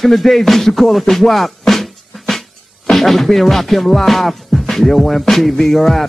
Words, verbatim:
In the days we used to call it the W A P. That was being Rakim Live. Yo, M T V rap.